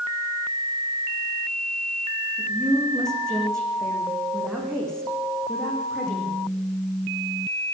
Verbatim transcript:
You must judge fairly, without haste, without prejudice.